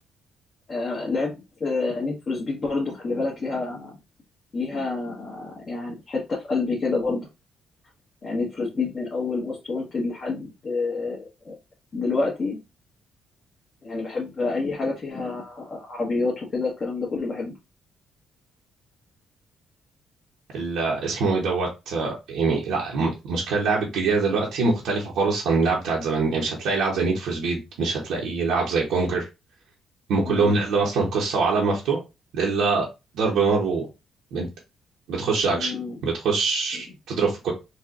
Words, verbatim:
آه، لعبت نيد فور سبيد برضه، خلي بالك ليها ليها يعني حتة في قلبي كده برضه. يعني نيد فور سبيد من أول موست وانتد لحد آه، دلوقتي. يعني بحب أي حاجة فيها عربيات وكده، الكلام ده كله بحبه. ال- اسمه ايه دوت آه، يعني لا م- مشكلة اللعب الجديدة دلوقتي مختلفة خالص عن اللعب بتاعت زمان. يعني مش هتلاقي لعب زي نيد فور سبيد، مش هتلاقي لعب زي كونكر. هم كلهم الا مثلا قصة وعالم مفتوح، الا ضرب نار و بنت بتخش اكشن، مم. بتخش تضرب في كل.